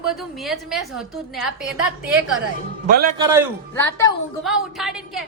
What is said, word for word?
બધું મેજ મેજ હતું જ ને આ પેદા તે કરાયું ભલે કરાયું રાતે ઊંઘમાં ઉઠાડીને કે